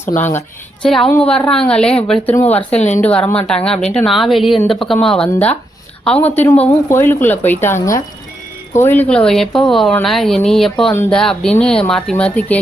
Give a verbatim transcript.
சொன்னாங்க. சரி அவங்க வர்றாங்களே திரும்ப வரிசையில் நின்று வரமாட்டாங்க அப்படின்ட்டு நான் வெளியே இந்த பக்கமாக வந்தால் அவங்க திரும்பவும் கோயிலுக்குள்ளே போயிட்டாங்க. கோயிலுக்குள்ளே எப்போ போன நீ எப்போ வந்த அப்படின்னு மாற்றி மாற்றி கே